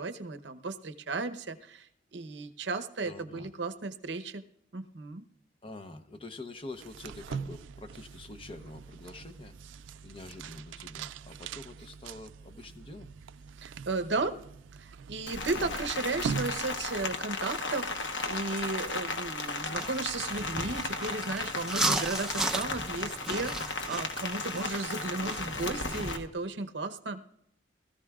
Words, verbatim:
Давайте мы там повстречаемся. И часто это были Ага. классные встречи. Мгм. А, ну, то есть всё началось вот с этой как бы практически случайного приглашения, неожиданно для тебя, а потом это стало обычным делом? Э, да. И ты так расширяешь свою сеть, э, контактов и, э, знакомишься с людьми. Теперь, знаешь, во многих городах и странах есть те, а, к кому ты можешь заглянуть в гости, и это очень классно.